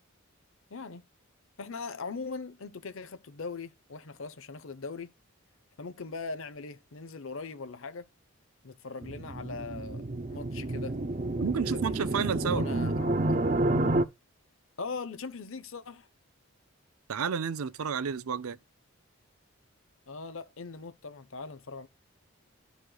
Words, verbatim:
يعني احنا عموما انتوا كده كده خدتوا الدوري واحنا خلاص مش هناخد الدوري. احنا ممكن بقى نعمل ايه، ننزل قريب ولا حاجة، نتفرج لنا على ماتش كده. ممكن نشوف ماتش الفاينل سوا. انا اه الشامبيونز ليج صح. تعالى ننزل نتفرج عليه الاسبوع الجاي. اه لا ان موت طبعا، تعال نتفرج.